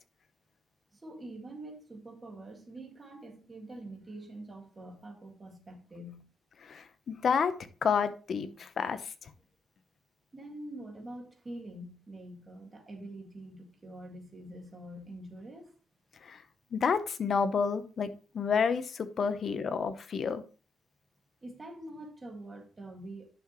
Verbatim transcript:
So, even with superpowers, we can't escape the limitations of uh, our perspective. That got deep fast. Then, what about healing? Like uh, the ability to cure diseases or injuries? That's noble, like very superhero of you. Is that not uh, what uh, we